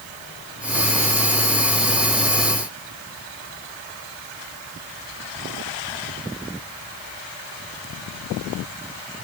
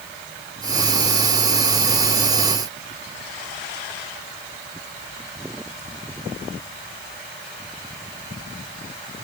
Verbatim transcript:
(no speech)